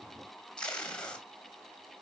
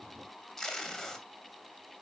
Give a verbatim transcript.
(no speech)